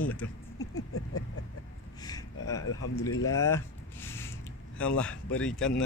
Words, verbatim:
tuh. Alhamdulillah Allah berikan